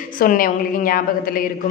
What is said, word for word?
சொன்னேன், உங்களுக்கு ஞாபகத்தில் இருக்கும்.